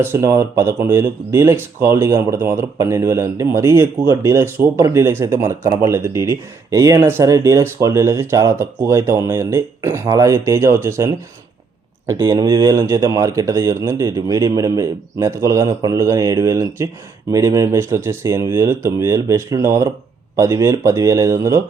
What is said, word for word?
ఉంటే మాత్రం పదకొండు వేలు, డీలక్స్ క్వాలిటీ కనపడితే మాత్రం పన్నెండు వేలు అంటే మరీ ఎక్కువగా డీలక్స్ సూపర్ డీలక్స్ అయితే మనకు కనపడలేదు. డీడీ ఏదైనా సరే డీలక్స్ క్వాలిటీలు అయితే చాలా తక్కువగా అయితే ఉన్నాయండి. అలాగే తేజ వచ్చేసరి ఇటు ఎనిమిది వేల నుంచి అయితే మార్కెట్ అయితే జరుగుతుంది. ఇటు మీడియం మీడియం మెతకలు కానీ పండ్లు కానీ ఏడు వేల నుంచి, మీడియం మీడియం బెస్ట్లు వచ్చేసి ఎనిమిది వేలు తొమ్మిది వేలు బెస్ట్లు ఉంటే మాత్రం పదివేలు పదివేల ఐదు వందలు